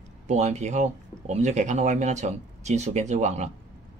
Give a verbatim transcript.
剥完皮后，我们就可以看到外面那层金属编织网了。